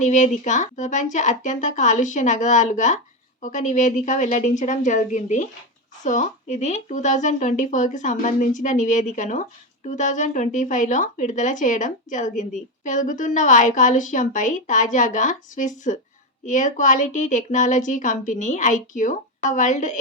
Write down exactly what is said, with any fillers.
నివేదిక ప్రపంచ అత్యంత కాలుష్య నగరాలుగా ఒక నివేదిక వెల్లడించడం జరిగింది. సో ఇది టూ థౌజండ్ ట్వంటీ ఫోర్కి సంబంధించిన నివేదికను టూ థౌజండ్ ట్వంటీ ఫైవ్లో విడుదల చేయడం జరిగింది. పెరుగుతున్న వాయు కాలుష్యంపై తాజాగా Swiss air quality technology company IQ world